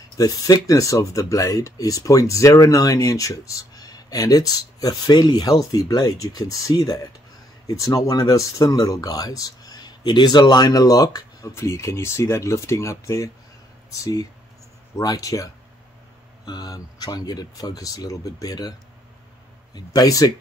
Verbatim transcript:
The thickness of the blade is zero point zero nine inches, and it's a fairly healthy blade. You can see that. It's not one of those thin little guys. It is a liner lock. Hopefully, can you see that lifting up there? See, right here. Um, try and get it focused a little bit better. Basic